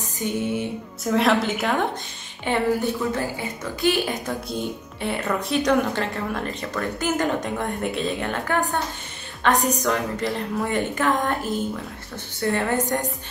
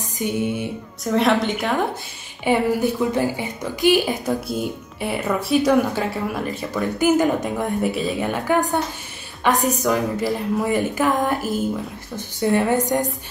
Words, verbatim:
si se ve aplicado. Eh, disculpen esto aquí, esto aquí eh, rojito, no crean que es una alergia por el tinte, lo tengo desde que llegué a la casa. Así soy, mi piel es muy delicada y bueno, esto sucede a veces.